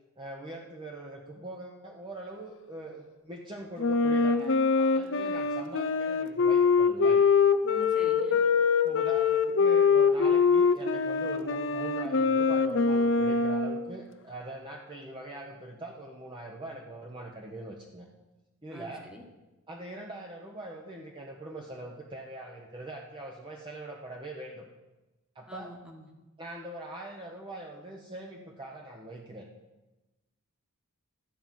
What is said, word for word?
அ உயர்த்துகிறதற்கு போக ஓரளவு அ மிச்சம் கொடுக்கக்கூடியதான பணத்தை நான் சம்பாதிக்கிறேன் என்று வைத்துக் கொள்ளுங்களேன். ம். சரிங்க. இப்ப உதாரணத்துக்கு ஒரு நாளைக்கு எனக்கு வந்து ஒரு மூ மூன்றாயிரம் ரூபாய் வருமானம் கிடைக்கிற அளவுக்கு அத நாட்களின் வகையாக பிரித்தால் ஒரு மூணாயிரம் ரூபாய் எனக்கு வருமானம் கிடைக்குதுன்னு வச்சுக்கங்க. ஆ இதுல சரி. அந்த இரண்டாயிரம் ரூபாய் வந்து இன்றைக்கு அந்த குடும்ப செலவுக்கு தேவையாக இருக்கிறது. அத்தியாவசியமாய் செலவிடப்படவே வேண்டும். அப்ப ஆமா, ஆமா. நான் அந்த ஒரு ஆயிரம் ரூபாய வந்து சேமிப்புக்காக நான் வைக்கிறேன்.